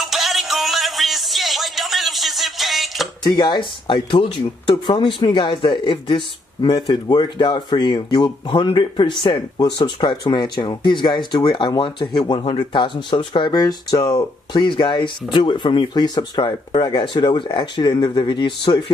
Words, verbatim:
See guys, I told you. So promise me guys that if this method worked out for you, you will one hundred percent will subscribe to my channel. Please guys do it. I want to hit one hundred thousand subscribers. So please guys do it for me. Please subscribe. Alright guys, so that was actually the end of the video. So if you